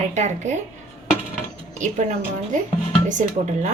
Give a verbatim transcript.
கரெக்டாக இருக்குது. இப்போ நம்ம வந்து விசில் போட்டுடலாம்.